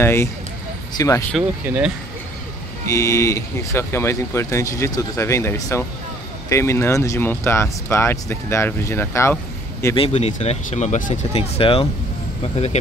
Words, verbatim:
Aí se machuque, né? E isso é o que é mais importante de tudo, tá vendo? Eles estão terminando de montar as partes daqui da árvore de Natal. E é bem bonito, né? Chama bastante atenção. Uma coisa que é